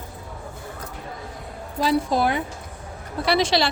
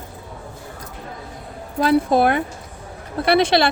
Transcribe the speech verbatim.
one four. Magkano siya last